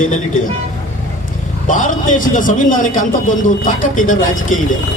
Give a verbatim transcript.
ಭಾರತ ದೇಶದ ಸಂವಿಧಾನಕ್ಕೆ ಅಂತದೊಂದು ತಾಕತ್ತಿದೆ, ರಾಜಕೀಯ ಇದೆ.